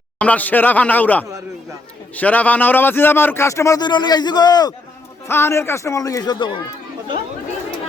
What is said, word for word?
আমরা সেরা ফানাউরা সেরা ফানাউরা বাসি আমার কাস্টমার দুই লই আইছি গো ফানের কাস্টমার লই আইছো তো